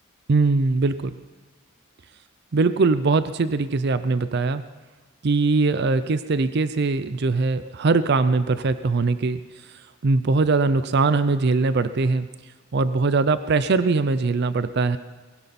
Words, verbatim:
हुँ, बिल्कुल। बिल्कुल, बहुत अच्छे तरीके से आपने बताया कि अ, किस तरीके से जो है हर काम में परफ़ेक्ट होने के बहुत ज़्यादा नुकसान हमें झेलने पड़ते हैं और बहुत ज़्यादा प्रेशर भी हमें झेलना पड़ता है।